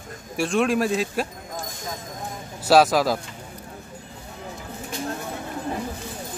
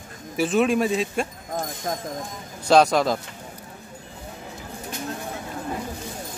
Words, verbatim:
ते जोडीमध्ये आहेत का? सहा सहा दात.